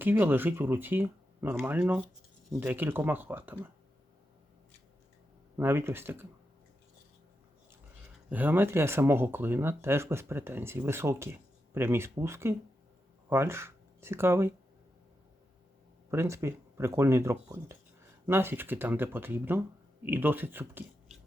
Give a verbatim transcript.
Ківі лежить у руці нормально декількома хватами. Навіть ось таким. Геометрія самого клина теж без претензій. Високі прямі спуски, фальш цікавий. В принципі, прикольний дроппойнт. Насічки там, де потрібно, і досить цупкі.